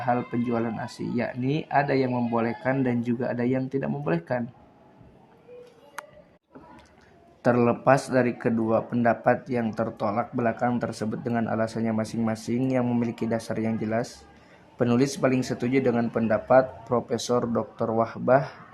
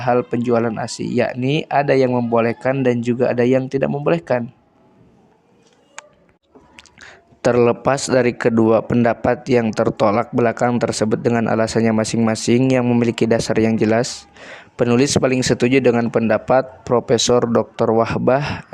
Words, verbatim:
hal penjualan A S I, yakni ada yang membolehkan dan juga ada yang tidak membolehkan. Terlepas dari kedua pendapat yang tertolak belakang tersebut dengan alasannya masing-masing yang memiliki dasar yang jelas, penulis paling setuju dengan pendapat Profesor Doktor Wahbah